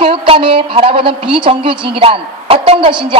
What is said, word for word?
교육감이 바라보는 비정규직이란 어떤 것인지